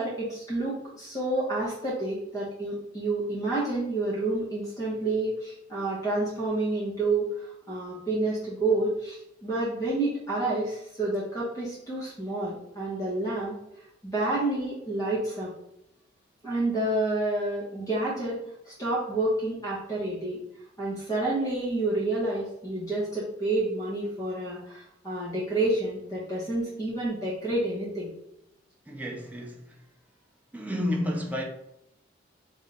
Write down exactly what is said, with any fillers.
It's look so aesthetic that you, you imagine your room instantly uh, transforming into uh, pianist gold. But when it arrives, so the cup is too small and the lamp barely lights up and the gadget stop working after a day, and suddenly you realize you just paid money for a, a decoration that doesn't even decorate anything. Yes, yes. Impulse buy